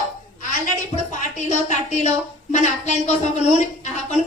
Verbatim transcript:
already ఇప్పుడు ఫార్టీలో థర్టీలో మన upline కోసం ఒక నూనె